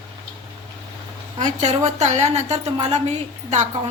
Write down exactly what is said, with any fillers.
आणि सर्व तळल्यानंतर तुम्हाला मी दाखवणार.